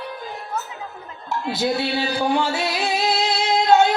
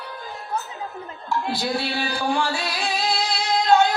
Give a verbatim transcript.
যেদিন তোমাদের